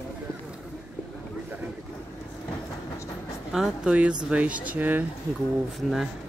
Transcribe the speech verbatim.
A to jest wejście główne.